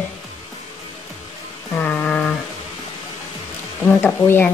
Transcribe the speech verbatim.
Uh, pumunta po yan